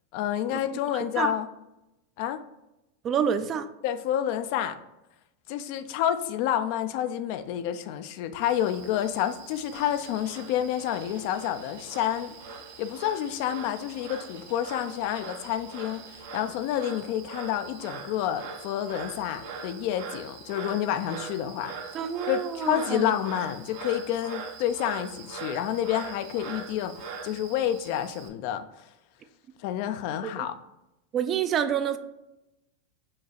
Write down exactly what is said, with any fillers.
呃，应该中文叫啊，佛罗伦萨。对，佛罗伦萨，就是超级浪漫、超级美的一个城市。它有一个小，就是它的城市边边上有一个小小的山，也不算是山吧，就是一个土坡上去，然后有个餐厅，然后从那里你可以看到一整个佛罗伦萨的夜景，就是如果你晚上去的话，就超级浪漫，就可以跟对象一起去，然后那边还可以预定就是位置啊什么的，反正很好。我印象中的